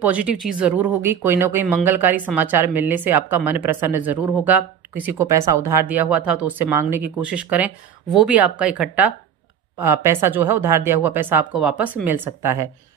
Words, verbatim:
Positive चीज जरूर होगी, कोई ना कोई मंगलकारी समाचार मिलने से आपका मन प्रसन्न जरूर होगा। किसी को पैसा उधार दिया हुआ था तो उससे मांगने की कोशिश करें, वो भी आपका इकट्ठा पैसा जो है, उधार दिया हुआ पैसा आपको वापस मिल सकता है।